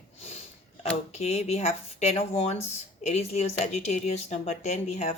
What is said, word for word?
Okay, we have Ten of Wands, Aries, Leo, Sagittarius. Number ten, we have